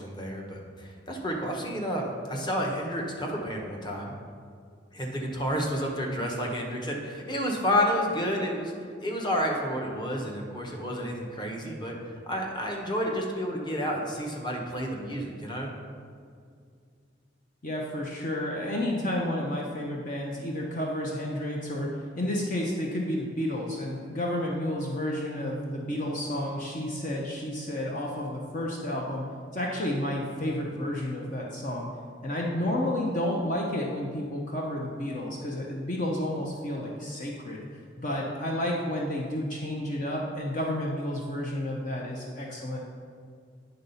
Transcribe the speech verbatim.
up there, but that's pretty cool. I've seen, uh, I saw a Hendrix cover band one time, and the guitarist was up there dressed like Hendrix, and it was fine, it was good, it was it was all right for what it was, and of course it wasn't anything crazy, but I, I enjoyed it just to be able to get out and see somebody play the music, you know? Yeah, for sure. Anytime one of my favorite bands either covers Hendrix or, in this case, they could be the Beatles, and Government Mule's version of the Beatles song She Said, She Said off of the first album, it's actually my favorite version of that song. And I normally don't like it when people cover the Beatles, because the Beatles almost feel like sacred. But I like when they do change it up, and Government Mule's version of that is excellent.